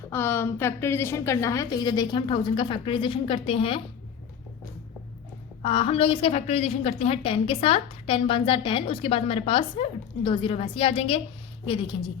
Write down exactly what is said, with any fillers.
Factorisation करना है तो इधर देखिए हम थाउजेंड का फैक्टराइजेशन करते हैं। आ, हम लोग इसका फैक्टराइजेशन करते हैं टेन के साथ, टेन वन ज़ा टेन, उसके बाद हमारे पास दो ज़ीरो वैसे ही आ जाएंगे। ये देखें जी,